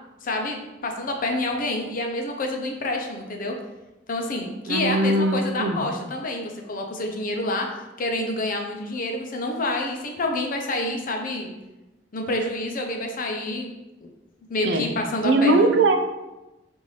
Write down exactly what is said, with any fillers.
sabe, passando a perna em alguém. E é a mesma coisa do empréstimo, entendeu? Então, assim, que é a mesma coisa da aposta também. Você coloca o seu dinheiro lá, querendo ganhar muito dinheiro, você não vai, e sempre alguém vai sair, sabe, no prejuízo, e alguém vai sair meio é. que passando a perna. Nunca,